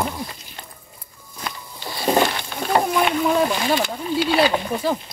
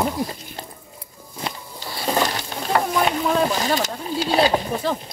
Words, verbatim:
मलाई भनेर भन्दा पनि दिदीलाई भन्नुपर्छ हौ।